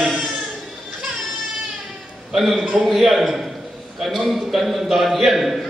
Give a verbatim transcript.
Kanun kong hiyan, kanun kanun dan hiyan.